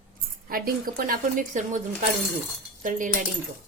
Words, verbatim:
हा डिंक पण आपण मिक्सर मधून काढून घेऊ, तळलेला डिंक.